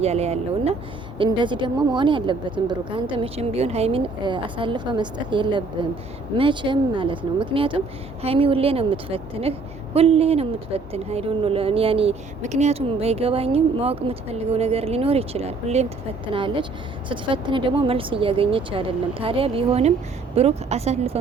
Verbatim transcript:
እያለ ያለውና እንደዚህ ደግሞ መሆን ያለበትም ብሩክ፣ አንተ መቼም ቢሆን ሀይሚን አሳልፈ መስጠት የለብህም መቼም ማለት ነው። ምክንያቱም ሀይሚ ሁሌ ነው የምትፈትንህ፣ ሁሌ ነው የምትፈትን ሀይዶን ነው ያኔ። ምክንያቱም ባይገባኝም ማወቅ የምትፈልገው ነገር ሊኖር ይችላል። ሁሌም ትፈትናለች። ስትፈትን ደግሞ መልስ እያገኘች አይደለም። ታዲያ ቢሆንም ብሩክ አሳልፈ